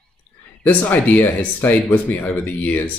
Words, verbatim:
This idea has stayed with me over the years